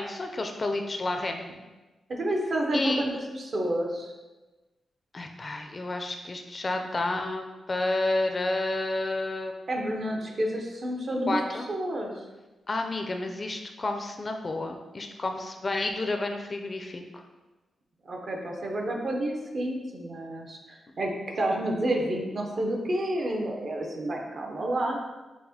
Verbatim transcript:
são aqueles palitos lá ré. Eu também se estás a ver quantas pessoas. Epá, eu acho que este já dá para. É, Bruno, não te esqueças que somos só duas pessoas. Ah, amiga, mas isto come-se na boa. Isto come-se bem e dura bem no frigorífico. Ok, posso aguardar para o dia seguinte, mas é que estás-me a dizer vinte não sei do quê. Eu assim, bem, calma lá.